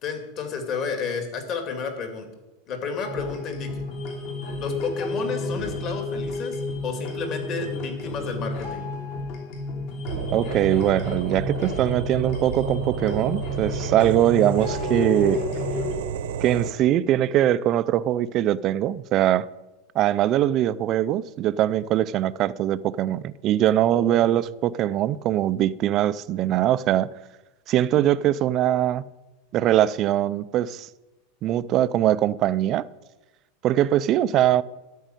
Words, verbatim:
Te- Entonces, te voy, eh, ahí está la primera pregunta. La primera pregunta indica, ¿los Pokémones son esclavos felices o simplemente víctimas del marketing? Ok, bueno, ya que te estás metiendo un poco con Pokémon, es algo, digamos, que, que en sí tiene que ver con otro hobby que yo tengo. O sea, además de los videojuegos, yo también colecciono cartas de Pokémon. Y yo no veo a los Pokémon como víctimas de nada. O sea, siento yo que es una relación, pues, mutua, como de compañía. Porque, pues sí, o sea.